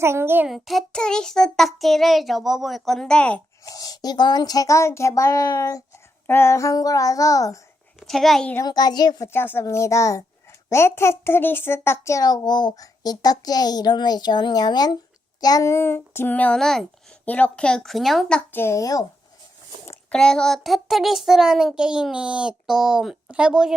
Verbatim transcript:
생긴 테트리스 딱지를 접어볼 건데, 이건 제가 개발을 한 거라서 제가 이름까지 붙였습니다. 왜 테트리스 딱지라고 이 딱지에 이름을 지었냐면, 짠! 뒷면은 이렇게 그냥 딱지예요. 그래서 테트리스라는 게임이 또 해보시면